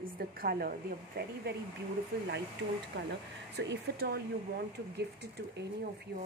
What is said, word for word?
is the color. They are very very beautiful light toned color. So if at all you want to gift it to any of your